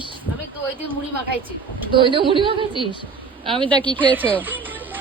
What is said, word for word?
আমি দই দিয়ে মুড়ি মাখাইছি দই দিয়ে মুড়ি মাখাইছিস আমি তা কি খেয়েছো